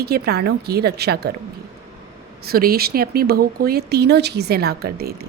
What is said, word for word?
के प्राणों की रक्षा करूँगी। सुरेश ने अपनी बहू को ये तीनों चीज़ें ला कर दे दी।